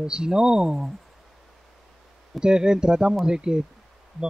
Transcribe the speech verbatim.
Si no, ustedes ven, tratamos de que